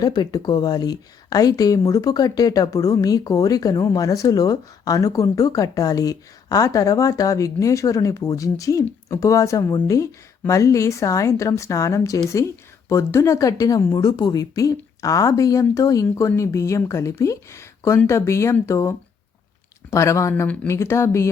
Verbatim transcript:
పెట్టుకోవాలి. అయితే ముడుపు కట్టేటప్పుడు మీ కోరికను మనసులో అనుకుంటూ కట్టాలి. ఆ తర్వాత విఘ్నేశ్వరుని పూజించి ఉపవాసం ఉండి మళ్ళీ సాయంత్రం స్నానం చేసి పొద్దున కట్టిన ముడుపు విప్పి ఆ బియ్యంతో ఇంకొన్ని బియ్యం కలిపి కొంత బియ్యంతో పరమాన్నం, మిగతా బియ్యం